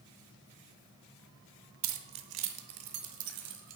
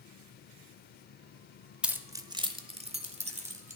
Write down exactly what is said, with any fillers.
(no speech)